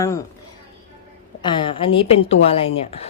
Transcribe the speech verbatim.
อันนี้เป็นตัวอะไรเนี่ย